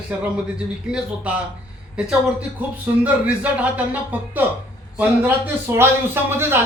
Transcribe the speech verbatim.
शरीरामध्ये जे विकनेस होता ह्याच्यावरती खूप सुंदर रिझल्ट हा त्यांना फक्त पंधरा ते सोळा दिवसामध्ये